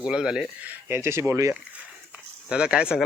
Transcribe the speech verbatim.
गुलाल झाले यांच्याशी बोलूया. दादा काय सांगाल